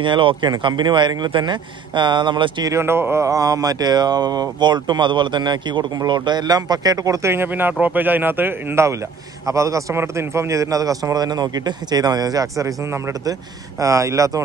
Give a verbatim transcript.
കഴിഞ്ഞാൽ ഓക്കെയാണ്. കമ്പനി വയറിങ്ങിൽ തന്നെ നമ്മളെ സ്റ്റീരിയോൻ്റെ മറ്റേ വോൾട്ടും അതുപോലെ തന്നെ കീ കൊടുക്കുമ്പോൾ വോൾട്ടും എല്ലാം പക്കയായിട്ട് കൊടുത്തു കഴിഞ്ഞാൽ പിന്നെ ആ ഡ്രോപ്പേജ് അതിനകത്ത് ഉണ്ടാവില്ല. അപ്പോൾ അത് കസ്റ്റമറുടെ അടുത്ത് ഇൻഫോം ചെയ്തിട്ടുണ്ട്. അത് കസ്റ്റമർ തന്നെ നോക്കിയിട്ട് ചെയ്താൽ മതി. ആക്സറീസൊന്നും നമ്മുടെ അടുത്ത് ഇല്ലാത്തതുകൊണ്ട്